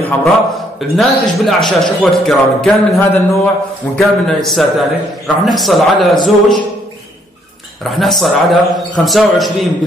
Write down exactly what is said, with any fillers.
حمراء الناتج بالاعشاش اخوتي الكرام ان كان من هذا النوع وان كان من اجساء ثانيه راح نحصل على زوج راح نحصل على خمسة وعشرين